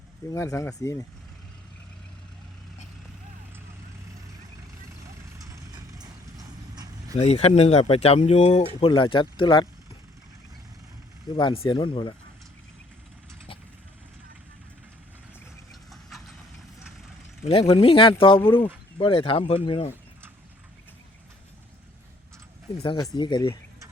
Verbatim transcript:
ทีมงานสังกะสีนี่แล้วอีกขั้นหนึ่งก็ประจำอยู่พุ่นละจัดตุลัดที่บ้านเสียนวันพุ่นละแรงเพิ่นมีงานต่อบ่รู้บ่ได้ถามเพิ่นพี่น้องทีมสังกะสีก็ดี